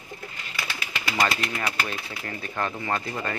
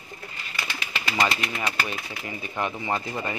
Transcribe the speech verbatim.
मादी में आपको एक सेकेंड दिखा दूँ, मादी पता नहीं